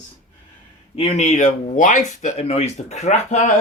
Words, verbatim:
You need a wife that annoys the crap out of